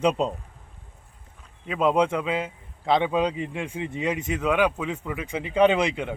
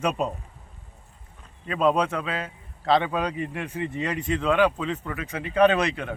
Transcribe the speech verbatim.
ધપાવો એ બાબત અમે કાર્યપાલક ઇજનેર શ્રી જીઆઈડીસી દ્વારા પોલીસ પ્રોટેક્શનની કાર્યવાહી કરાવી.